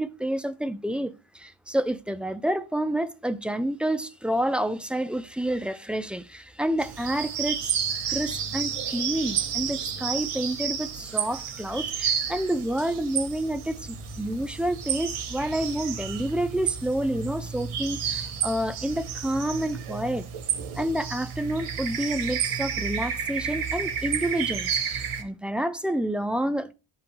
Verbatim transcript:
pace of the day. So, if the weather permits, a gentle stroll outside would feel refreshing, and the air crisp, crisp and clean, and the sky painted with soft clouds, and the world moving at its usual pace while I move deliberately slowly, you know, soaking uh, in the calm and quiet. And the afternoon would be a mix of relaxation and indulgence, and perhaps a long